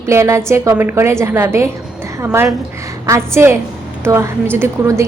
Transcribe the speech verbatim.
Plan আছে comment করে জানাবে। আমার আছে তো আমি যদি কোনো দিকে